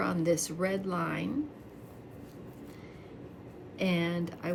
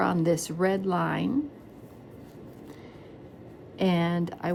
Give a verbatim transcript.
on this red line, and I